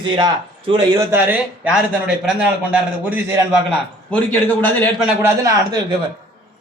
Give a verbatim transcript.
செய்யறா சூலை இருபத்தாறு யாரு தன்னுடைய பிறந்த நாள் கொண்டாடுறத உறுதி செய்யறான்னு பார்க்கலாம். பொறுக்கி எடுக்கக்கூடாது, லேட் பண்ணக்கூடாது. நான் அடுத்து